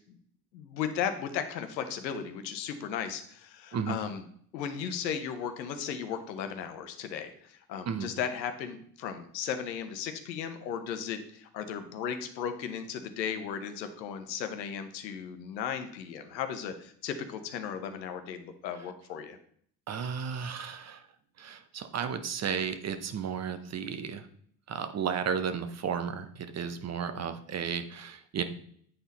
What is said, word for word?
with that with that kind of flexibility, which is super nice. Mhm, Um, when you say you're working, let's say you worked eleven hours today, um, mhm. does that happen from seven a m to six p m, or does it are there breaks broken into the day where it ends up going seven a m to nine p m? How does a typical ten or eleven hour day lo- uh, work for you? Uh, so I would say it's more the, uh, latter than the former. It is more of a, you